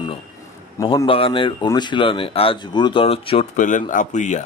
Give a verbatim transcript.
মোহনবাগানের অনুশীলনে আজ গুরুতর চোট পেলেন আপুইয়া।